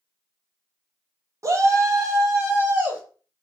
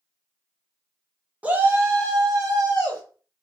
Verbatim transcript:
(no speech)